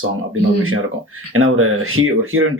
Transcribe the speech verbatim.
Song அப்படின்னு ஒரு விஷயம் இருக்கும். ஏன்னா ஒரு ஹீ ஒரு ஹீரோயின்